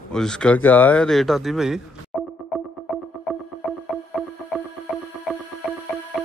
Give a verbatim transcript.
और इसका क्या है रेट आती भाई?